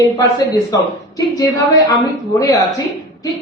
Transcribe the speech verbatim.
Ten percent discount. ঠিক যেভাবে আমি পরে আছি ঠিক